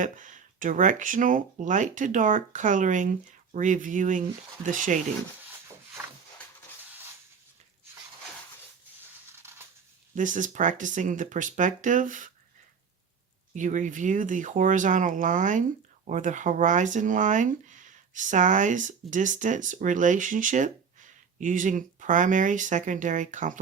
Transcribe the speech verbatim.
Directional light to dark coloring, reviewing the shading. This is practicing the perspective. You review the horizontal line or the horizon line, size, distance, relationship, using primary, secondary, complementary.